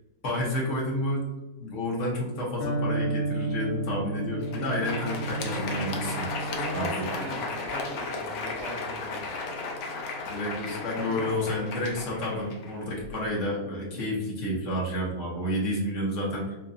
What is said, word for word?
Faize koydun mu oradan çok daha fazla parayı getireceğini tahmin ediyorum. Bir de ayrıca ben de öyle olsaydı direkt satardım. Oradaki parayı da böyle keyifli keyifli harcardım abi. O yedi yüz milyonu zaten